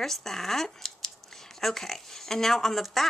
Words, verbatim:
there's that. Okay, and now on the back,